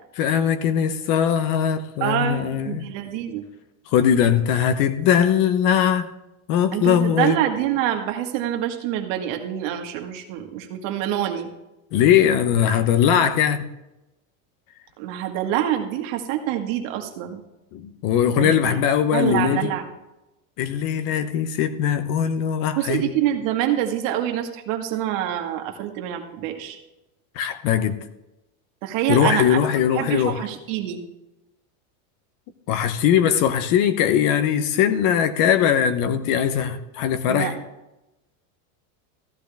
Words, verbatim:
في أماكن اه السهر. دي لذيذة. خدي ده انت هتتدلع، انت اطلب. هتدلع دي، انا بحس ان انا بشتم البني ادمين، انا مش مش مش مطمناني. ليه انا هدلعك يعني؟ ما هدلعك دي حاساها تهديد اصلا. والاغنيه اللي يعني بحبها قوي بقى دلع الليله دي. دلع. الليله دي سيبنا اقول له بصي دي وحي. كانت زمان لذيذة قوي، الناس بتحبها، بس انا قفلت منها، ما بحبهاش. بحبها جدا. تخيل انا روحي انا روحي ما روحي بحبش روحي. وحشتيني. وحشتيني، بس وحشتيني كايه يعني سنه كابه، يعني لو انت عايزه حاجه فرح. لا